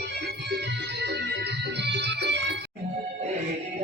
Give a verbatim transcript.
(no speech)